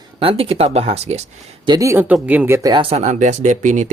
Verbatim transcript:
Nanti kita bahas guys. Jadi untuk game G T A San Andreas Definitive